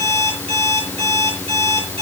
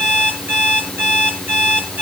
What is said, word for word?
(no speech)